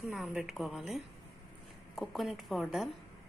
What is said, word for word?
నానబెట్టుకోవాలి. Coconut powder